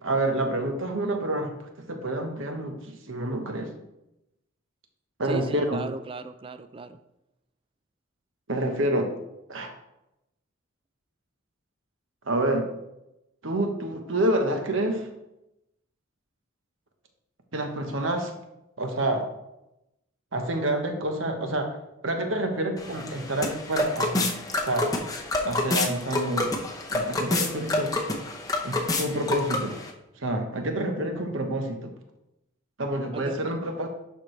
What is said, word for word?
A ver, la pregunta es una, pero la respuesta se puede ampliar muchísimo, ¿no crees? Me Sí, sí, refiero, claro, claro, claro, claro. me refiero, a ver, ¿tú, tú, tú de verdad crees que las personas, o sea, hacen grandes cosas? O sea, ¿pero a qué te refieres con estar aquí para qué? O sea, hacer, hacer- ¿a qué te refieres con, con propósito? O sea, ¿a qué te refieres con propósito? O sea, porque puede Ok. ser un propósito.